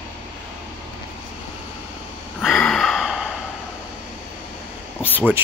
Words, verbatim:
I'll switch